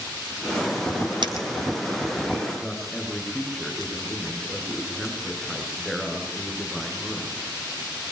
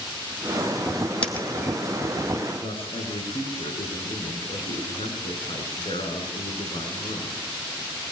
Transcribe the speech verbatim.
Well, every teacher is an image of the exemplified Sarah in the divine world.